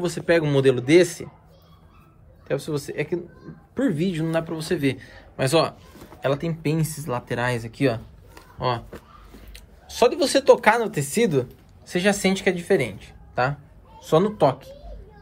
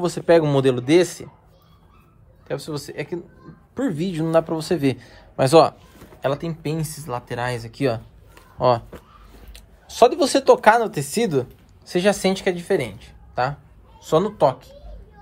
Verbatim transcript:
Você pega um modelo desse, até se você, é que por vídeo não dá pra você ver, mas ó, ela tem pences laterais aqui, ó, ó. Só de você tocar no tecido, você já sente que é diferente, tá? Só no toque.